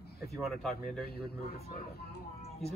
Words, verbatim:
If you want to talk me into it, you would move to Florida.